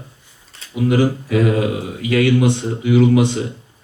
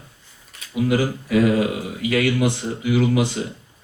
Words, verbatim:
bunların e, yayılması, duyurulması